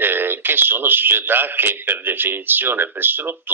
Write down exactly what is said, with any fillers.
eh, che sono società che per definizione, per struttura,